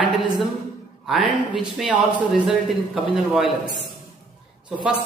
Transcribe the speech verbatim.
vandalism, and which may also result in communal violence. So first